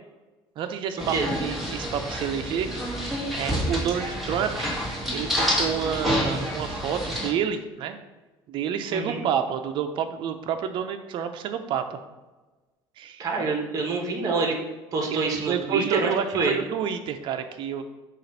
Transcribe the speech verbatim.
Natiijesi bakın ispat que é, o Donald Trump ele postou uma, uma foto dele, né? Dele sendo o Papa, do, do, do próprio Donald Trump sendo o Papa. Cara, eu, eu não vi não, ele postou ele, isso no ele Twitter, postou, foi? Foi no Twitter, cara, que eu